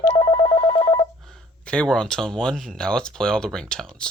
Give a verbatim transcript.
Okay, we're on tone one. Now let's play all the ringtones.